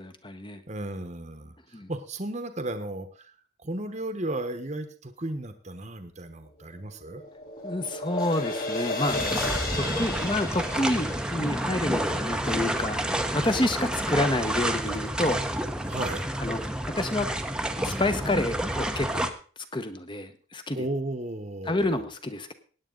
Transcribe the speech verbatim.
やっぱりね。うーん。ま、うん。そんな中であの、この料理は意外と得意になったなみたいなのってあります？うん、そうですね。まあ、得意まあ、得意に入るのかなというか、私しか作らない料理で言うと、はい。あの、私はスパイスカレーを結構作るので、好きおで食べるお。のも好きですけ